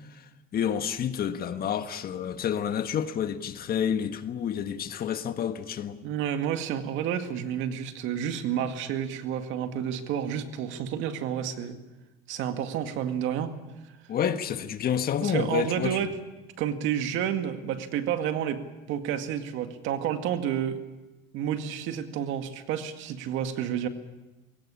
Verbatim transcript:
Et ensuite, euh, de la marche, euh, tu sais, dans la nature, tu vois, des petits trails et tout. Il y a des petites forêts sympas autour de chez moi. Ouais, moi aussi, en en vrai, de vrai, faut que je m'y mette juste, juste marcher, tu vois, faire un peu de sport, juste pour s'entretenir, tu vois, en vrai, c'est, c'est important, tu vois, mine de rien. Ouais, et puis ça fait du bien au cerveau, Parce en qu'en vrai, tu vrai, de vois, tu... vrai, comme t'es jeune, bah, tu payes pas vraiment les pots cassés, tu vois. T'as encore le temps de modifier cette tendance. Je sais pas si si tu vois ce que je veux dire.